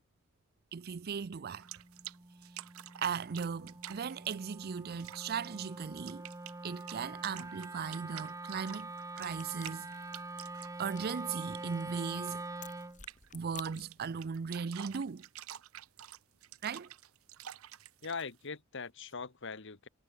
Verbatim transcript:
if we fail to act. And uh, when executed strategically, it can amplify the climate crisis urgency in ways words alone rarely do, right? Yeah, I get that shock value.